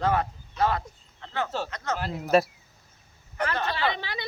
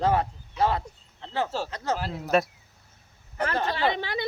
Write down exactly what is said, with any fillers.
गावात गावात हातलो हातलो धर